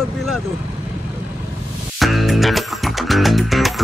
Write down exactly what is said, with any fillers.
Pila tuh.